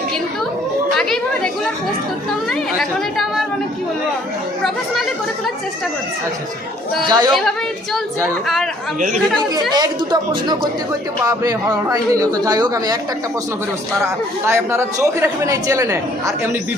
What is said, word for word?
কিন্তু আগে এইভাবে রেগুলার পোস্ট করতাম না, এখন এটা আমার মানে কি বলবো প্রফেশনালি করে তোলার চেষ্টা করছি। আচ্ছা আচ্ছা, এইভাবেই চলছে। আর এক দুটো প্রশ্ন করতে করতে বাপরে হড়াই দিল। তো যাই হোক, আমি একটা একটা প্রশ্ন করবো, তারা তাই আপনারা চোখ রাখবেন এই চ্যানেলে। আর এমনি